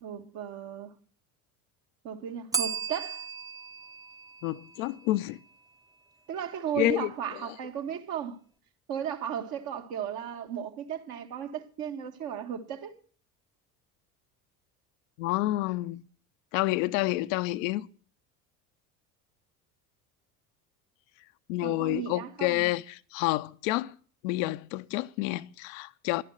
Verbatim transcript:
hộp uh, hộp gì nhỉ? Hộp chất. Hộp chất. Tức là cái hồi đi học hóa học này cô biết không? Hồi đi học hóa học sẽ có kiểu là bộ cái chất này có cái chất kia, người ta sẽ gọi là hợp chất ấy. Wow. Tao hiểu, tao hiểu, tao hiểu. Rồi, ok. Hợp chất. Bây giờ tố chất nha. Cho